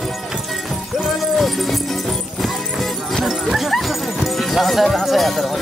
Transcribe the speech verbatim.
Langsung saya, langsung saya.